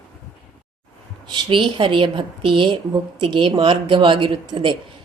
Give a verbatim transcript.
ಶ್ರೀಹರಿಯ ಭಕ್ತಿಯೇ ಮುಕ್ತಿಗೆ ಮಾರ್ಗವಾಗಿರುತ್ತದೆ.